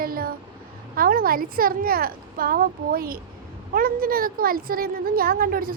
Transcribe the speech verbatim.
ല്ലോ അവള് വലിച്ചെറിഞ്ഞ പാവ പോയി. അവളെന്തിനാ ഇതൊക്കെ വലിച്ചെറിയുന്നത്? ഞാൻ കണ്ടുപിടിച്ച